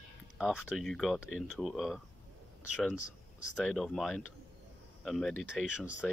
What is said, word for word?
after you got into a trance state of mind, a meditation state.